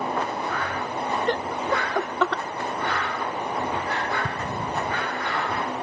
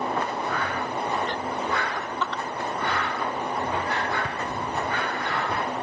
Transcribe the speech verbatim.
(no speech)